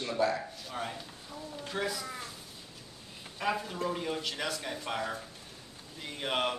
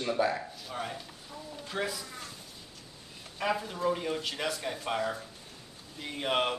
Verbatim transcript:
in the back. All right. Chris, after the Rodeo Chudeskai fire, the uh,